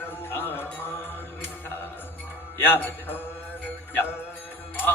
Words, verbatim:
या या